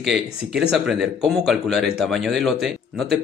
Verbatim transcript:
que si quieres aprender cómo calcular el tamaño del lote, no te